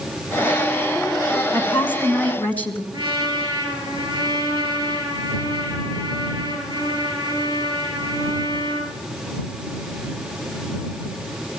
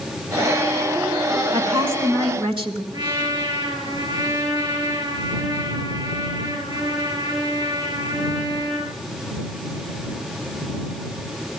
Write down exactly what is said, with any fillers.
I passed the night wretchedly.